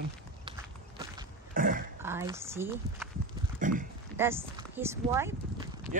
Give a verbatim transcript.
I see. That's his wife? Yeah.